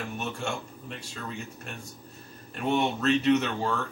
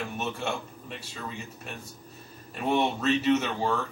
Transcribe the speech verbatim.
and look up, make sure we get the pins, and we'll redo their work.